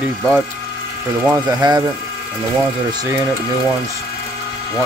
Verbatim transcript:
But for the ones that haven't and the ones that are seeing it, new ones,